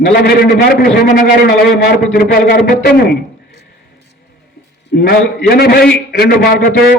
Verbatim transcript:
నలభై రెండు మార్కులు సోమన్న గారు, నలభై మార్కులు తిరుపాల్ గారు, మొత్తము ఎనభై రెండు మార్కులతో